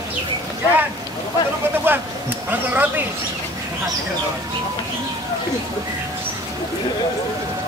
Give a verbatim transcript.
Yan. Patulong ko ito, buwan. Ano itong roti?